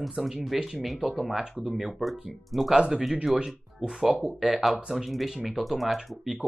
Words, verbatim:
função de investimento automático do meu porquinho. No caso do vídeo de hoje, o foco é a opção de investimento automático e